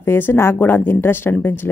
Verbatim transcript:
Face నాకు కూడా అంత ఇంట్రెస్ట్ అనిపించలేదు.